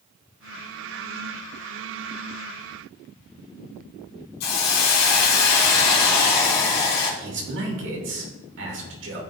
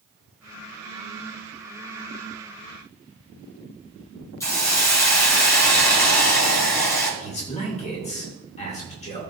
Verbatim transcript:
These blankets? Asked Joe.